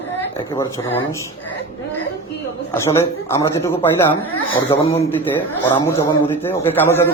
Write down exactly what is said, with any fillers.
একেবারে ছোট মানুষ। আসলে আমরা যেটুকু পাইলাম ওর জবানবন্দিতে, ওর আম্মুর জবানবন্দিতে ওকে কালো জাদু